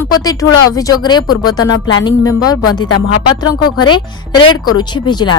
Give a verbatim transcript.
संपत्ति ठूल अभियोग रे पूर्वतन प्लानिंग मेंबर बंदिता महापात्र घरे रेड करुछि विजिलेंस।